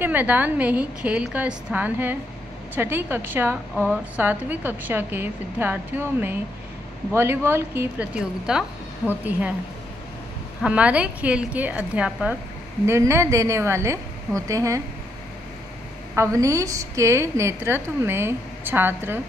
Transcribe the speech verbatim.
के मैदान में ही खेल का स्थान है। छठी कक्षा और सातवीं कक्षा के विद्यार्थियों में वॉलीबॉल की प्रतियोगिता होती है। हमारे खेल के अध्यापक निर्णय देने वाले होते हैं। अवनीश के नेतृत्व में छात्र